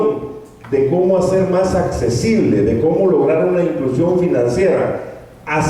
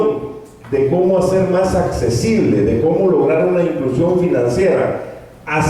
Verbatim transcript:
de cómo hacer más accesible, de cómo lograr una inclusión financiera.